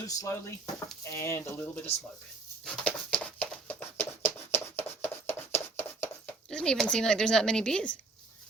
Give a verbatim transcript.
move slowly, and a little bit of smoke. Doesn't even seem like there's that many bees.